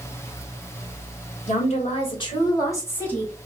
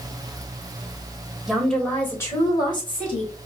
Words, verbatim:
Yonder lies a true lost city,